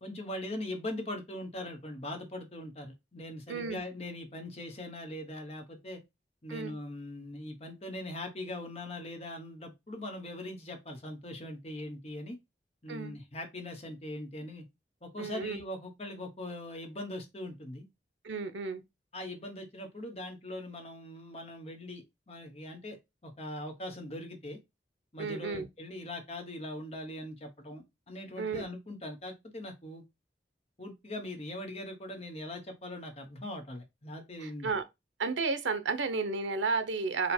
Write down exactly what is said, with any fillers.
కొంచెం వాళ్ళేదైనా ఇబ్బంది పడుతూ ఉంటారనుకోండి, బాధపడుతూ ఉంటారు. నేను హ్మ్. సరిగ్గా నేను ఈ పని చేశానా లేదా? లేపోతే నేను హ్మ్. హ్మ్, ఈ పనితో నేను హ్యాపీగా ఉన్నానా లేదా? అన్నప్పుడు మనం వివరించి చెప్పాలి. సంతోషం అంటే ఏంటి అని, హ్మ్. హ్మ్, హ్యాపీనెస్ అంటే ఏంటి అని. హ్మ్. ఒక్కోసారి హ్మ్. ఒక్కొక్కళ్ళకి ఒక్కో ఇబ్బందొస్తూ ఉంటుంది. హ్మ్. హ్మ్. ఆ ఇబ్బందొచ్చినప్పుడు దాంట్లోని మనం, మనం వెళ్ళి మనకి అంటే ఒక అవకాశం దొరికితే హ్మ్. హ్మ్. మధ్యలోకెళ్ళి ఇలా కాదు, ఇలా ఉండాలి అని చెప్పటం అనేటువంటిది హ్మ్. అనుకుంటాను. కాకపోతే నాకు పూర్తిగా మీరు ఏమడిగారో కూడా నేను ఎలా చెప్పాలో నాకు అర్థం అవ్వటంలే. లేతే ఆ! అంటే సం అంటే నేను నేనెలా అది ఆహ్